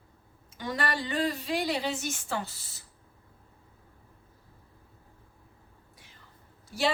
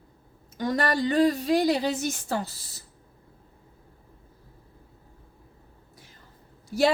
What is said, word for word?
On a levé les résistances.